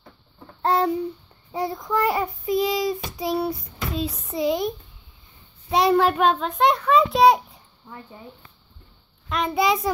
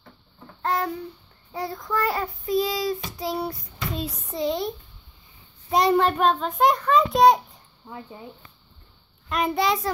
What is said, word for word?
Um, there's quite a few things to see. Then my brother, say hi, Jake. Hi, Jake. And there's a